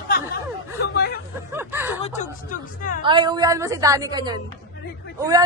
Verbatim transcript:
Sumay. Sumuchugs-chugs na. Ay, uwian mo si Danny kanyan. Uwian